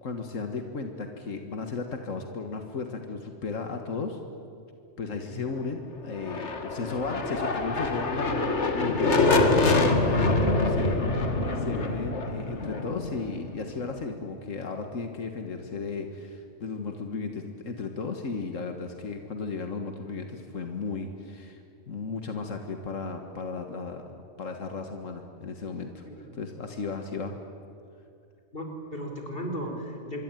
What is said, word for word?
cuando se dan de cuenta que van a ser atacados por una fuerza que los supera a todos, pues ahí sí se unen, eh, se soban, se soban, se soban, se, se unen eh, entre todos y, y así van a ser, como que ahora tienen que defenderse de, de los muertos vivientes entre todos, y la verdad es que cuando llegaron los muertos vivientes fue muy, mucha masacre para, para, la, para esa raza humana en ese momento. Entonces así va, así va. Bueno, pero te comento,